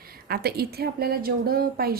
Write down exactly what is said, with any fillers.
आता इथे आपल्याला जेवढं पाहिजे